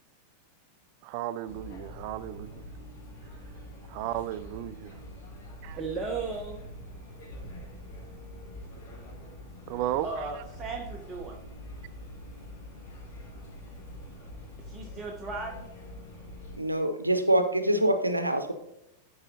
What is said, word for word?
Hallelujah. Hallelujah. Hallelujah. Hello. Hello? How's Sandra doing? Is she still driving? No, just walk, just walked in the house.